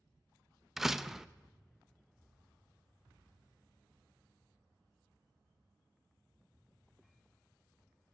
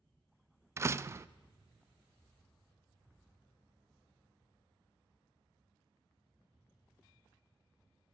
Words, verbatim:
(no speech)